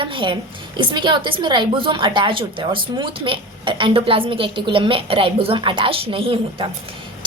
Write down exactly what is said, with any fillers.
है, इसमें क्या होता है, इसमें राइबोसोम अटैच होता है और स्मूथ में एंडोप्लाज्मिक रेटिकुलम में राइबोसोम अटैच नहीं होता।